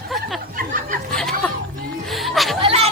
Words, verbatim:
Wala